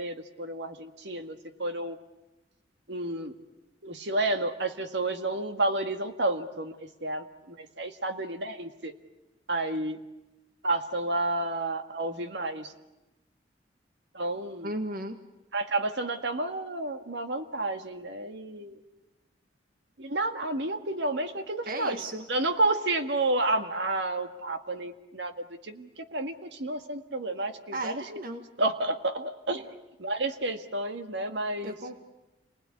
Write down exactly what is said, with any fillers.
brasileiro, se for um argentino, se for um, um, um chileno, as pessoas não valorizam tanto, mas se é, mas se é estadunidense, aí passam a, a ouvir mais. Então, uhum. acaba sendo até uma, uma vantagem, né? E, e na, a minha opinião mesmo é que no final, é isso. Eu não consigo amar o Papa nem nada do tipo, porque pra mim continua sendo problemático em ah, várias questões. várias questões, né? Mas eu,